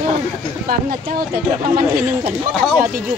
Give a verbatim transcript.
บางนะเจ้าแต่ถูกรางวัลที่หนึ่งกันหมดเดียวที่อยู่